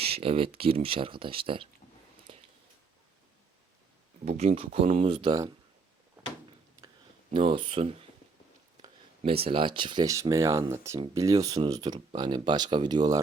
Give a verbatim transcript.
Evet girmiş arkadaşlar. Bugünkü konumuz da ne olsun? Mesela çiftleşmeyi anlatayım. Biliyorsunuzdur hani başka videolar